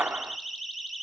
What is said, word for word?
(no speech)